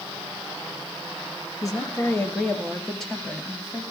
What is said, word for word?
He's not very agreeable or good-tempered, I'm afraid.